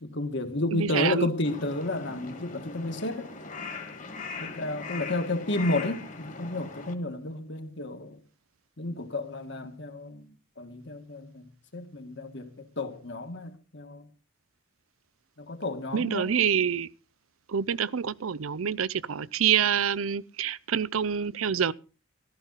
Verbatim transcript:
Cái công việc ví dụ như Vì tớ là sao? công ty tớ là làm ví dụ là trung tâm với sếp ấy, thì, à, không phải theo theo team một ấy, không hiểu tôi không hiểu là bên bên kiểu lĩnh của cậu là làm theo quản lý theo, theo, theo sếp mình giao việc theo tổ nhóm mà theo nó có tổ nhóm Bên tớ không? thì ừ, bên tớ không có tổ nhóm, bên tớ chỉ có chia um, phân công theo giờ.